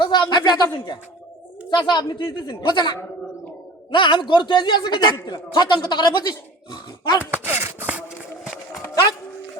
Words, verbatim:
আপনি বেতাছেন কে চাচা আপনি তিস দিছেন বুঝছেন না না আমি গরু তেজি আছে কি দেখছিলাম খতম কথা করে বুঝিস